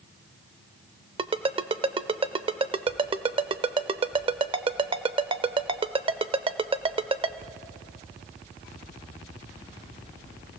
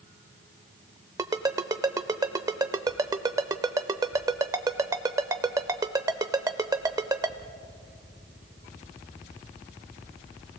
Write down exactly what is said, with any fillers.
(no speech)